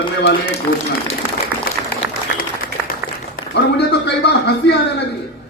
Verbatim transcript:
करने वाले घोषणा की और मुझे तो कई बार हंसी आने लगी है।